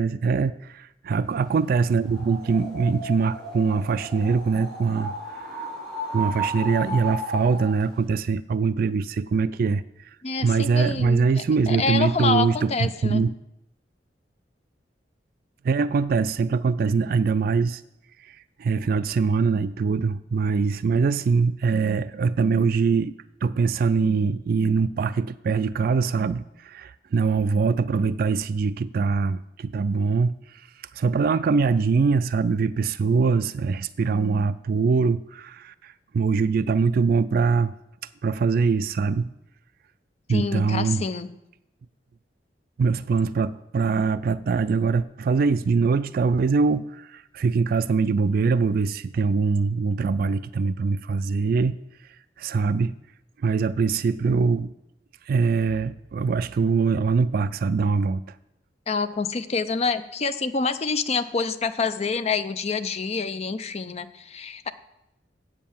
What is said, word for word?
É, ac- acontece, né? A gente, a gente marca com uma faxineira, né? Com uma, com uma faxineira e ela, e ela falta, né? Acontece algum imprevisto, sei como é que é. É, Mas é, mas sim, é isso mesmo. Eu é, é também estou normal, hoje, estou acontece, né? É, acontece, sempre acontece, né? Ainda mais é, final de semana, né, e tudo, mas, mas assim, é, eu também hoje tô pensando em, em ir num parque aqui perto de casa, sabe? Dar uma volta, aproveitar esse dia que tá, que tá bom, só para dar uma caminhadinha, sabe? Ver pessoas, é, respirar um ar puro. Hoje o dia tá muito bom para para fazer isso, sabe? Sim, tá Então, sim. meus planos para para tarde agora é fazer isso. De noite, talvez eu fique em casa também de bobeira, vou ver se tem algum, algum trabalho aqui também para me fazer, sabe? Mas a princípio eu, é, eu acho que eu vou lá no parque, sabe? Dar uma volta. Ah, com certeza, né? Porque assim, por mais que a gente tenha coisas para fazer, né, e o dia a dia, e enfim, né?